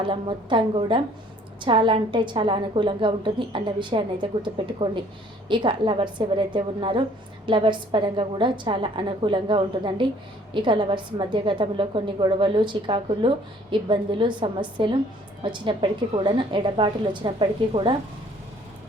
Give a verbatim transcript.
కాలం మొత్తం కూడా చాలా అంటే చాలా అనుకూలంగా ఉంటుంది అన్న విషయాన్ని అయితే గుర్తుపెట్టుకోండి. ఇక లవర్స్ ఎవరైతే ఉన్నారో లవర్స్ పరంగా కూడా చాలా అనుకూలంగా ఉంటుందండి. ఇక లవర్స్ మధ్య గతంలో కొన్ని గొడవలు, చికాకులు, ఇబ్బందులు, సమస్యలు వచ్చినప్పటికీ కూడాను, ఎడబాటులు వచ్చినప్పటికీ కూడా